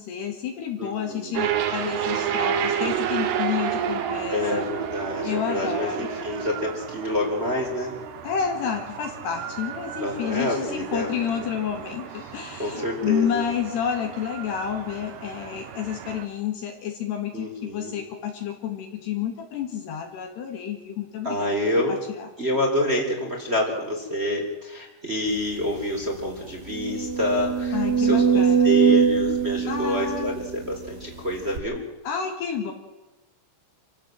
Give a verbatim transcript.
É sempre bom a gente fazer esses toques, ter esse tempinho de conversa. É verdade, Eu verdade, mas adoro. enfim, já temos que ir logo mais, né? É, exato, faz parte. Mas enfim, a É, a gente se encontra vida, em outro momento. com certeza. Mas olha que legal ver eh, essa experiência, esse momento que você Uhum. compartilhou comigo de muito aprendizado. Eu adorei, viu? Muito Ah, obrigada por eu compartilhar. e eu adorei ter compartilhado com você e ouvir o seu ponto de vista, Ai, os que seus bacana. conselhos, me ajudou a Ai, esclarecer bastante coisa, viu? ai, que bom.